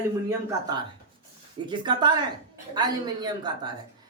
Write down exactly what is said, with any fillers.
Aluminium का तार है। ये किसका तार है? एल्युमिनियम का तार है।